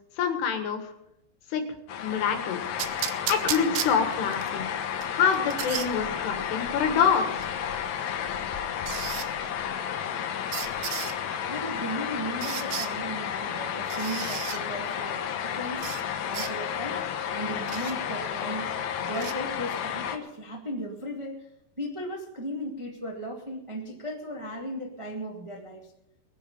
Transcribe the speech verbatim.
some kind of sick miracle. I couldn't stop laughing. Half the train was clucking for a dog. Flapping everywhere. People were screaming, kids were laughing, and chickens were having the time of their lives.